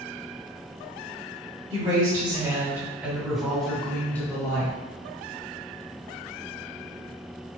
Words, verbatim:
He raised his hand, and the revolver gleamed in the light.